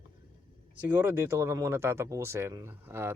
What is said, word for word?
siguro dito ko na muna tatapusin at